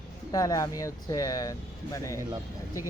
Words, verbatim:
তাহলে আমি হচ্ছে মানে চিকেন